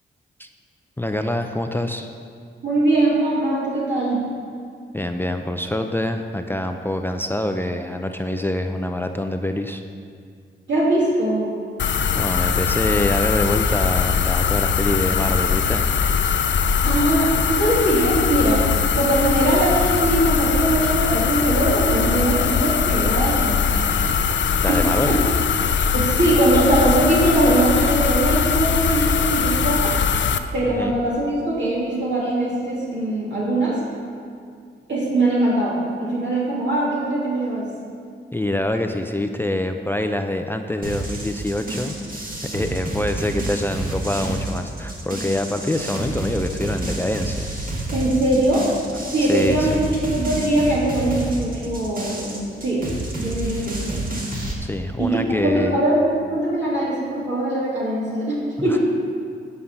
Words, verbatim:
Hola Carla, ¿cómo estás? Muy bien, Juanma, ¿tú qué tal? Bien, bien, por suerte. Acá un poco cansado que anoche me hice una maratón de pelis. ¿Qué has visto? No, me empecé a ver de vuelta la- todas las pelis de Marvel, ¿viste? Ah, ¿tú sabes que yo, mira, por lo general hago eso mismo, me suelo ver una maratón de vuelta, pero me veo muy pegada. ¿Las de Marvel? Eh, Sí, cuando, o sea, las típicas de Marvel de una vez me veo un montón y un rato, pero Sí. cuando las he visto, que he visto varias veces, mm, algunas, es, me han encantado. Al final es como, ah, qué entretenido es. Y la verdad que sí, si viste por ahí las de antes de dos mil dieciocho, eh, eh, puede ser que te hayan copado mucho más. Porque a partir de ese momento medio que estuvieron en decadencia. ¿En serio? Sí, Sí, sí. efectivamente, yo te diría que antes de dos mil dieciocho, sí, yo diría que sí. Sí, ¿Y qué, una qué- cuéntame, a que ver, cuéntame el análisis, por favor, de la decadencia de la película?